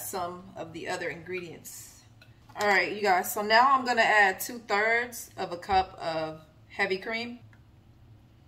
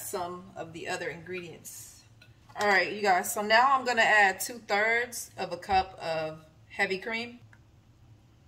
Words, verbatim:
some of the other ingredients. All right, you guys, so now I'm gonna add two thirds of a cup of heavy cream.